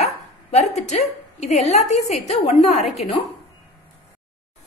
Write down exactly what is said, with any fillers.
வறுத்துட்டு இது எல்லாத்தையும் சேர்த்து ஒண்ணா அரைக்கணும்.